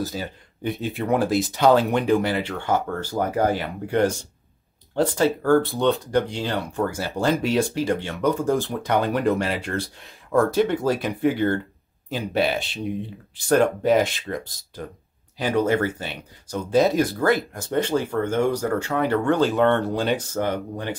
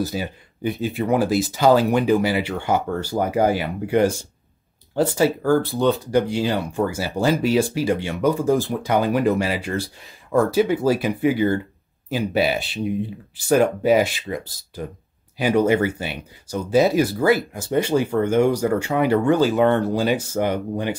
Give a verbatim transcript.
Now, if, if you're one of these tiling window manager hoppers like I am, because let's take Herbst Luft W M, for example, and B S P W M. Both of those tiling window managers are typically configured in Bash. You, you set up Bash scripts to handle everything. So that is great, especially for those that are trying to really learn Linux, uh, Linux